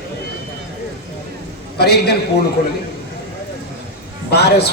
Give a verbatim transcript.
पर एक दिन पूर्ण खोल बारह